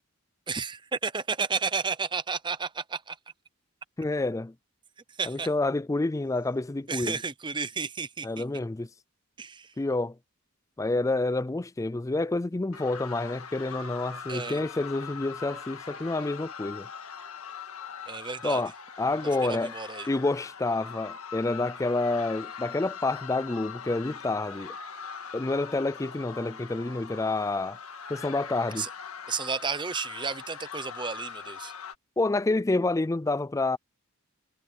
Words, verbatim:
Era. Aí me chamava de Curirim lá, cabeça de cuia. Era Curirim. mesmo, vixe. Pior. Mas era, era bons tempos. E é coisa que não volta mais, né? Querendo ou não, assim, tem as É, séries hoje em dia você assiste, só que não é a mesma coisa. é Ó, verdade. Mas fica na agora memória aí. eu gostava, era daquela, daquela parte da Globo que era de tarde. Não era Telequente, não, Telequente era de noite, era a Sessão da Tarde. Essa- Sessão da tarde, oxi, já vi tanta coisa boa ali, meu Deus. Pô, naquele tempo ali não dava pra